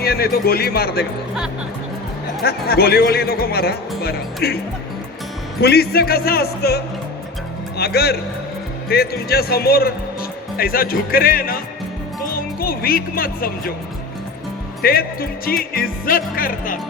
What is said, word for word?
नाही तो गोली मार दे. गोली वोली नको मारा. बरं, पोलीसचं कसं असतं, अगर ते तुमच्या समोर ऐसा झुक रहे हैं ना तो उनको वीक मत समजो. ते तुमची इज्जत करतात.